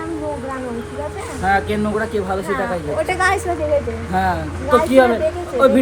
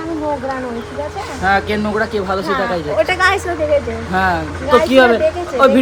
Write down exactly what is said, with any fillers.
আমি নোংরা নই, ঠিক আছে? হ্যাঁ, কে নোংরা কে ভালো সেটা কাজ। ওটা গাইস দেখেছে। হ্যাঁ, তো কি হবে?